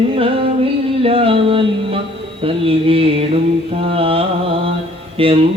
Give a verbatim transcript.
നൽകിയിടും താൻ